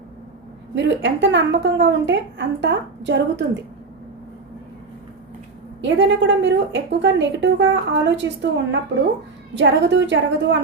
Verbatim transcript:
మీరు ఎంత నమ్మకంగా ఉంటే అంత జరుగుతుంది. ఏదైనా కూడా మీరు ఎక్కువగా నెగిటివ్గా ఆలోచిస్తూ ఉన్నప్పుడు జరగదు జరగదు